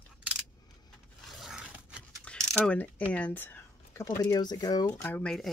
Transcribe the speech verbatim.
Oh, and, and a couple videos ago, I made